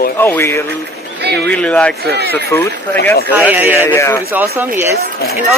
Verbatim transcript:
Oh, we we really like the, the food, I guess. Oh, yeah, yeah, yeah, yeah, the yeah. food is awesome, yes. And